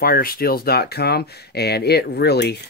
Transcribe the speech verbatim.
fire steels dot com, and it really